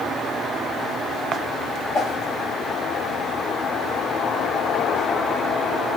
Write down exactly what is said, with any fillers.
(no speech)